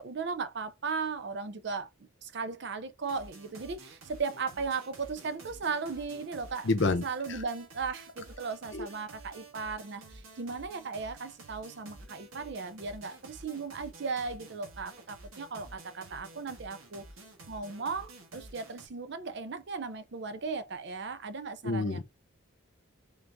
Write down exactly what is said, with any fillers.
"Udahlah nggak apa-apa, orang juga sekali-kali kok," kayak gitu. Jadi setiap apa yang aku putuskan itu selalu di ini loh Kak, selalu Dibantah. dibantah gitu tuh loh sa sama kakak ipar. Nah, gimana ya Kak ya, kasih tahu sama kakak ipar ya biar nggak tersinggung aja gitu loh Kak. Aku takutnya kalau kata-kata aku nanti aku ngomong terus dia tersinggung kan nggak enak ya, namanya keluarga ya Kak ya. Ada nggak sarannya? Mmm.